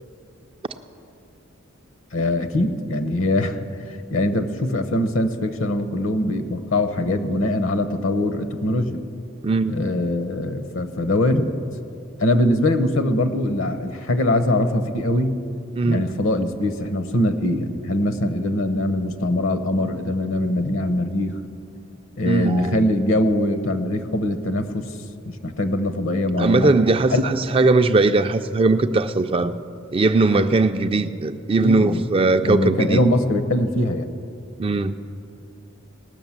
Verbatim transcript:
آه، اكيد يعني هي يعني انت بتشوف افلام الساينس فيكشن هم كلهم بيتوقعوا حاجات بناء على تطور التكنولوجيا. امم. آه، ف- فده وارد. انا بالنسبه لي المستقبل برضو اللي- الحاجه اللي عايز اعرفها فيك قوي، يعني امم. الفضاء السبيس احنا وصلنا لايه؟ يعني هل مثلا قدرنا نعمل مستعمره على القمر؟ قدرنا نعمل مدينه على المريخ؟ آه، نخلي الجو بتاع المريخ قابل للتنفس مش محتاج بدله فضائيه معينه؟ عامة دي حاسس هل حاسس حاجة مش بعيدة، حاسس حاجة ممكن تحصل فعلا. يبنوا مكان جديد، يبنوا اكيد في آه، يعني كوكب كان ايلون جديد. ماسك بيتكلم فيها يعني. امم.